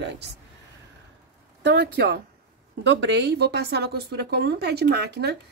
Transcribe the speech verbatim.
antes. Então, aqui, ó, dobrei, vou passar uma costura com um pé de máquina